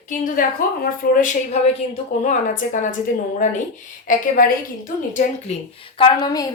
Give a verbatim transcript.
কিন্তু দেখো আমার ফ্লোরে সেইভাবে কিন্তু কোনো আনাচে কানাচেতে নোংরা নেই, একেবারেই কিন্তু নিট অ্যান্ড ক্লিন। কারণ আমি